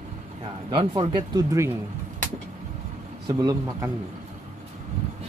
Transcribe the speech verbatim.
Nah, don't forget to drink sebelum makan.